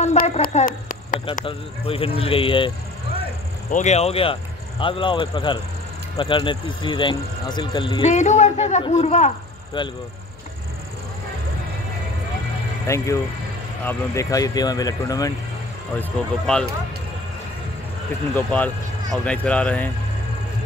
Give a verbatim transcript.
प्रखर पचहत्तर पोजीशन मिल गई है। हो गया हो गया हाथ बुलाओ भाई। प्रखर प्रखर ने तीसरी रैंक हासिल कर ली है ट्वेल्व को। Thank you. आप लोगों ने देखा ये तेवा मेला टूर्नामेंट और इसको गोपाल कृष्ण गोपाल ऑर्गेनाइज करा रहे हैं।